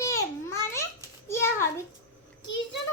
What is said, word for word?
মানে ইয়ে হবে কি যেন